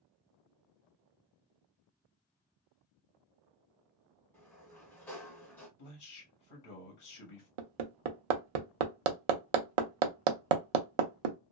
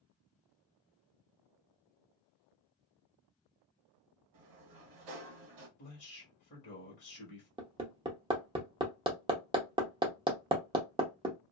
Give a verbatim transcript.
Leash for dogs should be